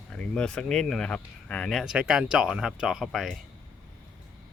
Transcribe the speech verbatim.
อันนี้เมื่อสักนิดนึงนะครับอ่าเนี้ยใช้การเจาะนะครับเจาะเข้าไป